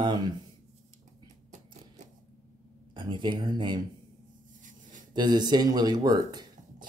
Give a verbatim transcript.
Um, I'm leaving her name. Does this saying really work?